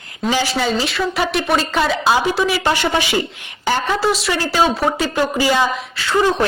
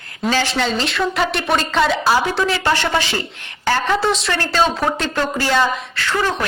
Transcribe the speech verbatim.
national mission thirty পরীক্ষার আবেদনের পাশাপাশি একাদশ শ্রেণীতেও ভর্তি প্রক্রিয়া শুরু হয়ে